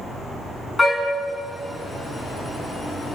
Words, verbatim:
(no speech)